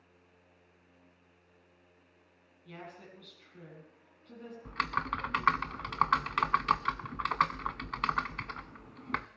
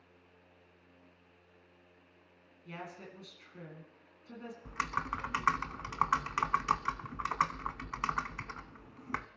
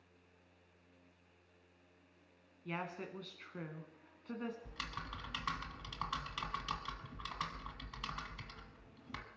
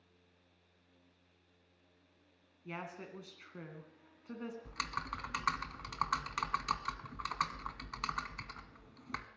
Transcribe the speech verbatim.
Yes, it was true. To this